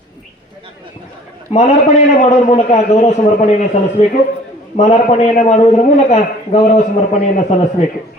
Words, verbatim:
ಮಾಲಾರ್ಪಣೆಯನ್ನು ಮಾಡುವ ಮೂಲಕ ಗೌರವ ಸಮರ್ಪಣೆಯನ್ನು ಸಲ್ಲಿಸಬೇಕು. ಮಾಲಾರ್ಪಣೆಯನ್ನು ಮಾಡುವುದರ ಮೂಲಕ ಗೌರವ ಸಮರ್ಪಣೆಯನ್ನು ಸಲ್ಲಿಸಬೇಕು.